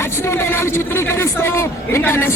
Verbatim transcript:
accident అయినా చిత్రీకరిస్తాము ఇంకా